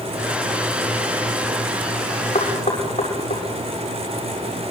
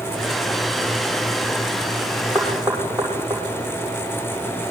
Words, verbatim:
(no speech)